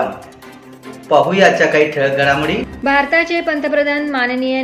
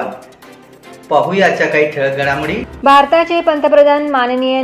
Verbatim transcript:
पाहूया आजच्या काही ठळक घडामोडी. भारताचे पंतप्रधान माननीय